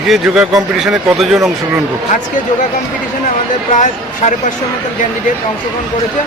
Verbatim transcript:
ये যোগা কম্পিটিশনে কতজন অংশগ্রহণ করছে? আজকে যোগা কম্পিটিশনে আমাদের প্রায় সাড়ে পাঁচশোর মতো ক্যান্ডিডেট অংশগ্রহণ করেছে।